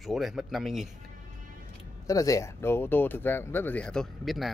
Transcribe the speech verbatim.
Số này mất năm mươi nghìn. Rất là rẻ, đồ ô tô thực ra cũng rất là rẻ thôi, biết làm.